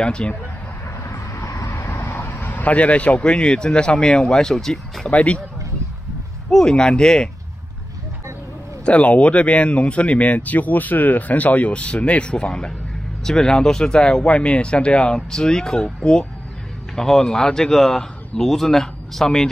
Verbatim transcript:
杨琴，他家的小闺女正在上面玩手机，拜拜。不安的，在老挝这边农村里面，几乎是很少有室内厨房的，基本上都是在外面像这样支一口锅，然后拿着这个炉子呢，上面。